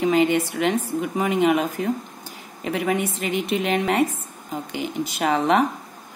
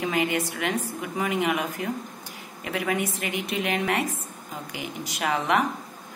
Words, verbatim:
My dear students, good morning all of you. Everyone is ready to learn maths? Okay, inshallah.